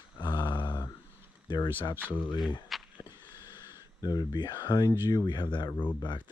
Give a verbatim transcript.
Uh, there is absolutely nobody behind you. We have that road back